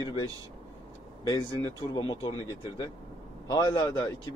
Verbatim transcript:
bir nokta beş benzinli turbo motorunu getirdi. Hala da iki bin